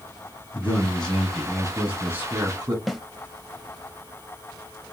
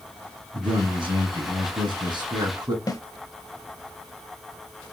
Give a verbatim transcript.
The gun is empty. There's just a spare clip.